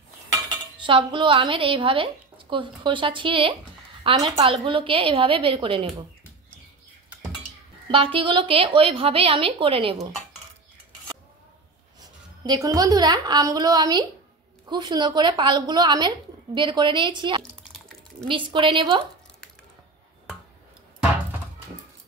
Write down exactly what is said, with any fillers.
সবগুলো আমের এইভাবে খোসা ছিঁড়ে আমের পাল্পগুলোকে এইভাবে বের করে নেব। বাকিগুলোকে ওইভাবেই আমি করে নেব। দেখুন বন্ধুরা, আমগুলো আমি খুব সুন্দর করে পাল্পগুলো আমের বের করে নিয়েছি। মিক্স করে নেব।